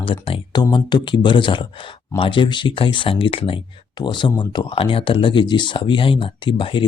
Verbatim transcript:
सांगत नाही. तो म्हणतो की बरं झालं माझ्याविषयी काही सांगितलं नाही तू असं म्हणतो आणि आता लगेच जी सावी आहे ना ती बाहेर